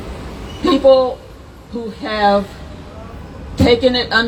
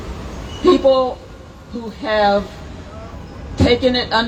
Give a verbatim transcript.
people who have taken it under